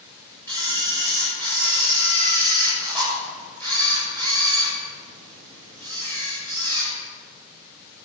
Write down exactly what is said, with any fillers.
(no speech)